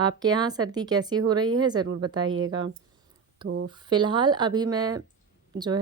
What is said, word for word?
आपके यहाँ सर्दी कैसी हो रही है ज़रूर बताइएगा। तो फ़िलहाल अभी मैं जो है